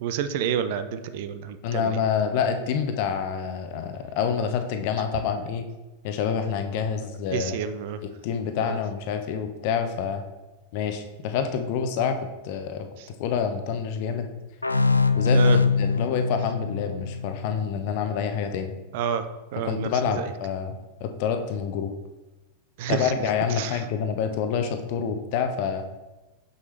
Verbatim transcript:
وصلت لايه ولا قدمت لايه ولا انا بتعمل ايه؟ ما لا التيم بتاع اول ما دخلت الجامعه طبعا ايه يا شباب احنا هنجهز اي سي آه، ام. التيم بتاعنا ومش عارف ايه وبتاع ف ماشي دخلت الجروب الصراحه كنت كنت في اولى مطنش جامد وزاد اه اللي هو ايه فرحان باللعب مش فرحان ان انا اعمل اي حاجه تاني اه اه فكنت نفس بلعب زيك. فاتطردت من الجروب. طب ارجع يا عم الحاج ده انا بقيت والله شطور وبتاع